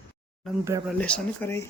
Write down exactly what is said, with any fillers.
રંગભાઈ આપણા લેસન કરે